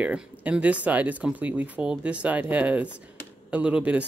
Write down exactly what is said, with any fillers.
here. And this side is completely full. This side has a little bit of